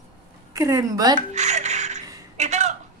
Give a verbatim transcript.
Keren banget. Itu